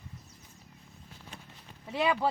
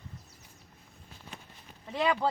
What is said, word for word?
અરે